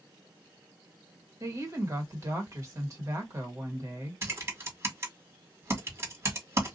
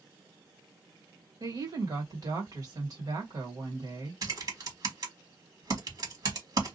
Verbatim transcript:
They even got the doctor some tobacco one day.